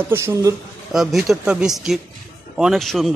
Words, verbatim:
এত সুন্দর ভিতরটা বিস্কিট অনেক সুন্দর।